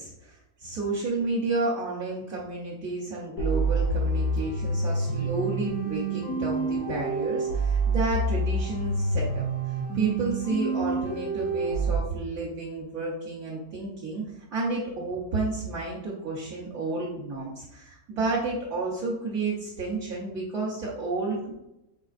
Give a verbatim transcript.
Social media, online communities, and global communications are slowly breaking down the barriers that traditions set up. People see alternative ways of living, working, and thinking, and it opens mind to question old norms. But it also creates tension because the old